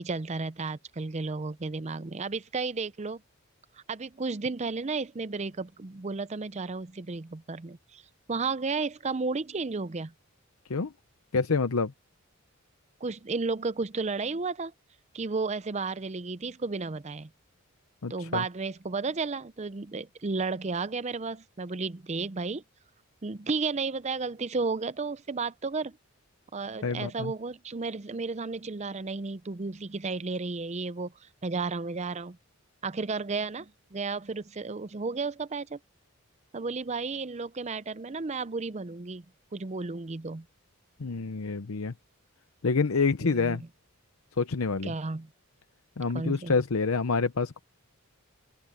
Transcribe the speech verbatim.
ही चलता रहता है आजकल के लोगों के दिमाग में। अब इसका ही देख लो, अभी कुछ दिन पहले ना इसने ब्रेकअप बोला था, मैं जा रहा हूँ इससे ब्रेकअप करने। वहां गया, इसका मूड ही चेंज हो गया। क्यों? कैसे मतलब? कुछ इन लोग का कुछ तो लड़ाई हुआ था कि वो ऐसे बाहर चली गई थी इसको बिना बताए। तो अच्छा। बाद में इसको पता चला तो लड़के आ गया मेरे पास। मैं बोली देख भाई, ठीक है नहीं बताया, गलती से हो गया तो उससे बात तो कर। और सही बात ऐसा है। वो कर, तू मेरे मेरे सामने चिल्ला रहा, नहीं नहीं तू भी उसी की साइड ले रही है ये वो, मैं जा रहा हूँ मैं जा रहा हूँ। आखिरकार गया ना, गया फिर उससे उस, हो गया उसका पैचअप। मैं बोली भाई इन लोग के मैटर में ना मैं बुरी बनूंगी, कुछ बोलूंगी तो। हम्म ये भी है, लेकिन एक चीज है हम्म। सोचने वाली। क्या? हम कौन क्यों सी? स्ट्रेस ले रहे हैं? हमारे पास